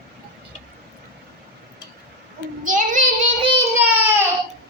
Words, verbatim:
Jelly, jelly, jelly.